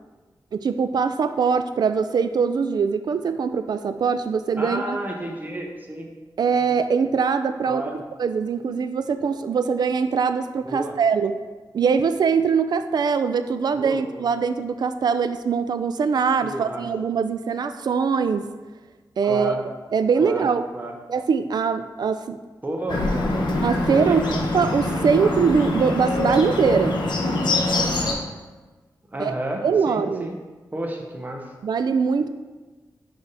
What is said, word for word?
tipo, o passaporte para você ir todos os dias. E quando você compra o passaporte, você ganha Ah, entendi. Sim, é, entrada para outras claro. coisas. Inclusive, você, cons- você ganha entradas para o Boa. castelo. E aí você entra no castelo, vê tudo lá Boa, dentro. Lá dentro do castelo eles montam alguns cenários, que fazem massa. algumas encenações. Claro, É bem claro, legal. claro. E, assim, a, a, Boa. a feira ocupa o centro do- do- da cidade inteira. Aham, sim, Enorme. sim. Poxa, que massa. Vale muito